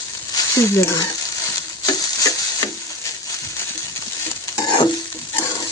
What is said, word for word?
शिजले